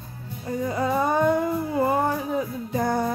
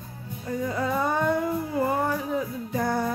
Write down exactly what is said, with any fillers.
I want to die.